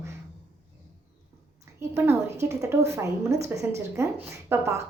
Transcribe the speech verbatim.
இப்போ நான் ஒரு கிட்டத்தட்ட ஒரு ஃபைவ் மினிட்ஸ் பிசைஞ்சிருக்கேன். இப்போ பார்க்க